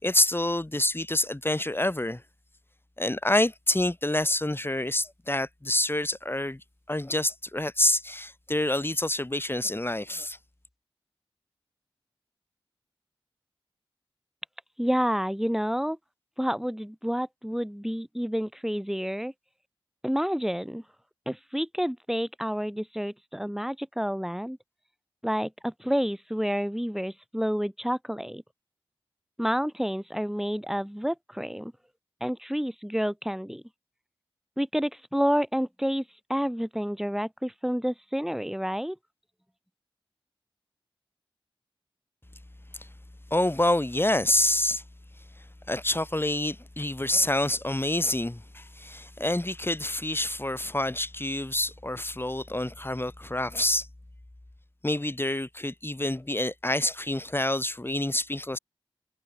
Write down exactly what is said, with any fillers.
It's still the sweetest adventure ever. And I think the lesson here is that desserts are are just threats. They're a little celebrations in life. Yeah, you know, what would what would be even crazier? Imagine if we could take our desserts to a magical land, like a place where rivers flow with chocolate, mountains are made of whipped cream, and trees grow candy. We could explore and taste everything directly from the scenery, right? Oh wow, yes. A chocolate river sounds amazing. And we could fish for fudge cubes or float on caramel crafts. Maybe there could even be an ice cream clouds raining sprinkles.